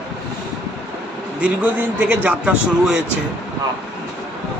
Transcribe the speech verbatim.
দীর্ঘদিন থেকে যাত্রা শুরু হয়েছে,